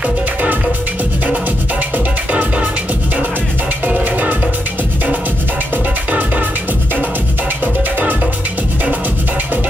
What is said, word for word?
(no speech)